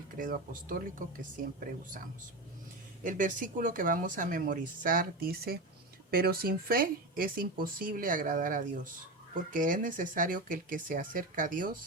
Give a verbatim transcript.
el credo apostólico que siempre usamos. El versículo que vamos a memorizar dice: pero sin fe es imposible agradar a Dios, porque es necesario que el que se acerca a Dios